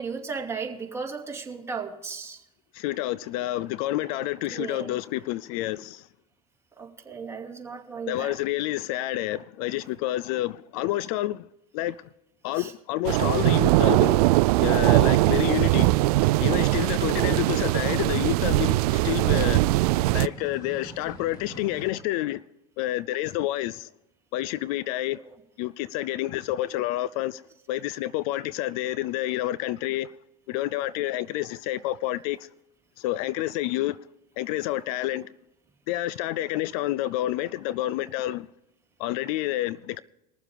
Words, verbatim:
Youths are died because of the shootouts. Shootouts. The the government ordered to shoot out those people. Yes. Okay, I was not knowing That was that. really sad. Eh? Why just because uh, almost all like all almost all the youth are uh, like very unity. Even still the twenty-nine people are died. The youth are still uh, like uh, they start protesting against. Uh, uh, they raise the voice. Why should we die? You kids are getting this so much a lot of funds. Why this nepo politics are there in the in our country? We don't want to encourage this type of politics. So encourage the youth, encourage our talent. They are start against on the government. The government are already uh, they